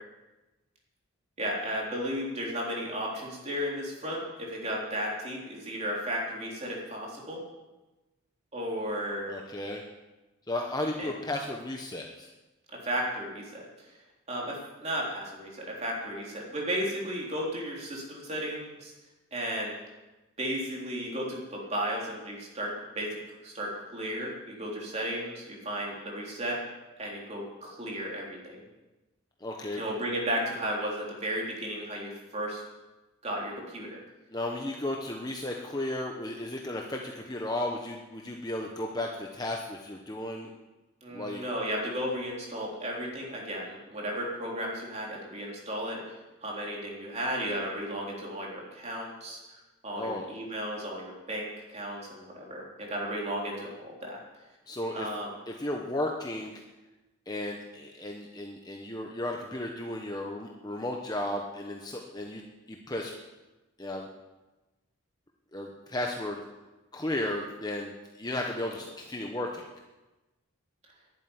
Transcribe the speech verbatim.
Yeah, and I believe there's not many options there in this front. If it got that deep, it's either a factory reset if possible, or Okay. So how do you do a it's password reset? a factory reset. Um, if not a password reset, a factory reset. But basically, you go through your system settings, and basically you go to the BIOS and you start basic start clear. You go to settings, you find the reset, and you go clear everything. And it'll Okay. bring it back to how it was at the very beginning, how you first got your computer. Now, when you go to reset clear, i- is it going to affect your computer at all? Would you would you be able to go back to the task that you're doing while Mm, you? No, you have to go reinstall everything again. Whatever programs you had, you have to reinstall it. Um, anything you had, you gotta relog into all your accounts, all your Oh, emails, all your bank accounts, and whatever. You gotta relog into all of that. so if Um, if you're working and and and, and you're you're on a computer doing your rem- remote job, and then so and you you press uh, uh, password clear, then you're not going to be able to continue working.